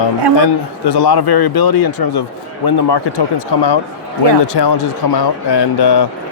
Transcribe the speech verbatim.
Um, and, and there's a lot of variability in terms of when the market tokens come out, when yeah. the challenges come out, and uh,